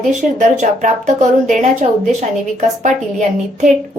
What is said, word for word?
कायदेशीर दर्जा प्राप्त करून देण्याच्या उद्देशाने विकास पाटील यांनी थेट